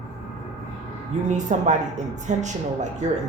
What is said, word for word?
You need somebody intentional, like you're